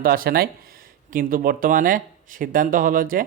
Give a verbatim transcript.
আসে নাই, কিন্তু বর্তমানে সিদ্ধান্ত হলো যে